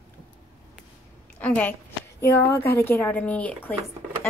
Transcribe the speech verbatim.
Okay, you all gotta get out immediately,